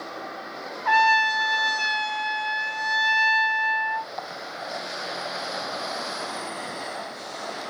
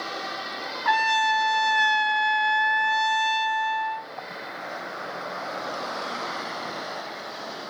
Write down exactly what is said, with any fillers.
(no speech)